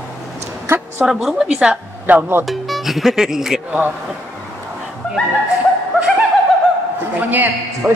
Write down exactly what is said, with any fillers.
Kan suara burung lo bisa download. Enggak. Oh. Monyet.